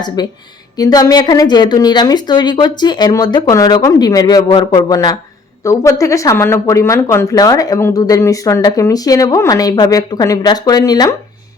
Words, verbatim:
আসবে। কিন্তু আমি এখানে যেহেতু নিরামিষ তৈরি করছি, এর মধ্যে কোনো রকম ডিমের ব্যবহার করব না। তো উপর থেকে সামান্য পরিমাণ কর্নফ্লাওয়ার এবং দুধের মিশ্রণটাকে মিশিয়ে নেব, মানে এইভাবে একটুখানি ব্রাশ করে নিলাম।